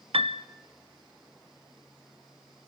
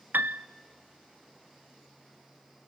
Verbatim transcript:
(no speech)